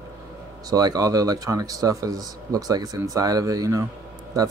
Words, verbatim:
So like all the electronic stuff is looks like it's inside of it, you know.